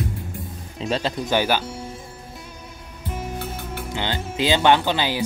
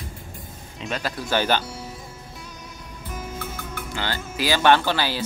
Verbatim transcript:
Hình vẽ các thứ dày dặn. Đấy, thì em bán con này